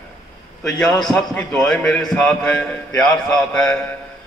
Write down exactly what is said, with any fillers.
तो यहाँ सबकी दुआएं मेरे साथ है, प्यार साथ है।